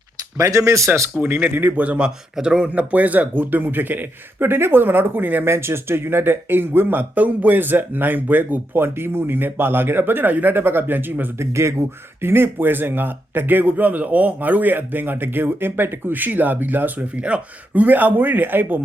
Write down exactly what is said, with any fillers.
Benjamin Sesko အနေနဲ့ဒီနေ့ပွဲစဉ်မှာဒါကျွန်တော်တို့နှစ်ပွဲဆက်ဂိုးသွင်းမှုဖြစ်ခဲ့တယ်ပြီးတော့ဒီနေ့ပွဲစဉ်မှာနောက်တစ်ခုအနေနဲ့ Manchester United အိမ်ကွင်းမှာသုံးပွဲဆက်နိုင်ပွဲကိုဖွင့်တီးမှုအနေနဲ့ပါလာခဲ့တယ်ပြောချင်တာ United ဘက်ကပြန်ကြည့်မယ်ဆိုတကယ်ကိုဒီနေ့ပွဲစဉ်ကတကယ်ကိုပြောရမယ်ဆိုအော်ငါတို့ရဲ့အသင်းကတကယ်ကို impact တစ်ခုရှိလာပြီလားဆိုတဲ့ feel အဲ့တော့ Ruben Amorim နဲ့အဲ့ပုံ